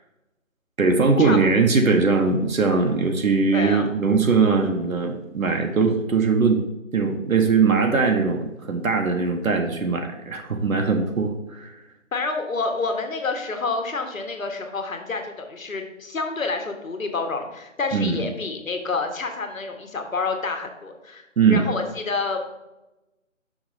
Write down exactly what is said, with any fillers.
北方过差不年基本上像尤其对啊，农村啊什么的，买都都是论那种类似于麻袋那种很大的那种袋子去买，然后买很多。反正我我们那个时候上学那个时候，寒假就等于是相对来说独立包装了，但是也嗯比那个恰恰的那种一小包要大很多。然后我嗯记得